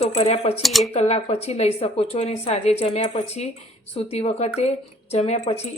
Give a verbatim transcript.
તો કર્યા પછી એક કલાક પછી લઈ શકો છો. અને સાંજે જમ્યા પછી સૂતી વખતે જમ્યા પછી